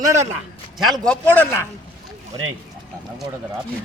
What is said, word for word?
ఉన్నాడన్నా చాలా గొప్పోడన్నా. ఒరేయ్ అన్నకూడదురా.